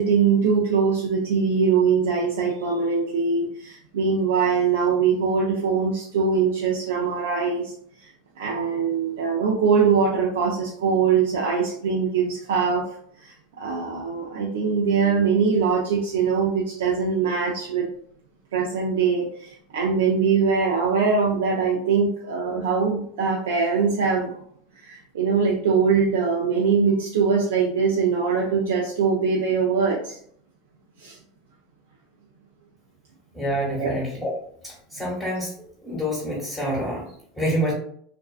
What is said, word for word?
Sitting too close to the T V ruins eyesight permanently. Meanwhile, now we hold phones two inches from our eyes, and uh, no cold water causes colds, ice cream gives cough. Uh, I think there are many logics, you know, which doesn't match with present day. And when we were aware of that, I think uh, how the parents have, you know, like told uh, many myths to us like this in order to just obey their words. Yeah, definitely. Sometimes those myths are uh, very much